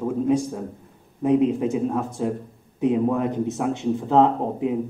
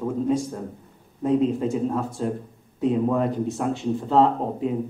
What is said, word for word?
I wouldn't miss them. Maybe if they didn't have to be in work and be sanctioned for that, or being